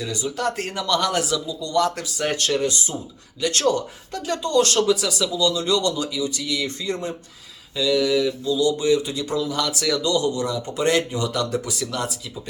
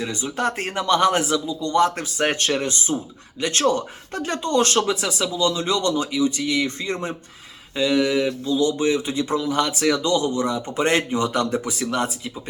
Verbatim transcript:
результати і намагалась заблокувати все через суд. Для чого? Та для того, щоб це все було анульовано і у цієї фірми було би тоді пролонгація договору попереднього, там де по сімнадцять і по